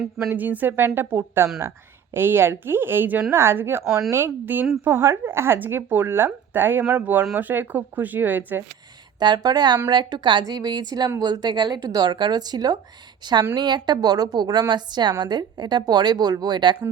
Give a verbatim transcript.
মানে জিন্সের প্যান্টটা পরতাম না, এই আর কি। এই জন্য আজকে অনেক দিন পর আজকে পরলাম, তাই আমার বরমশাই খুব খুশি হয়েছে। তারপরে আমরা একটু কাজেই বেরিয়েছিলাম, বলতে গেলে একটু দরকারও ছিল। সামনেই একটা বড় প্রোগ্রাম আসছে আমাদের, এটা পরে বলবো, এটা এখন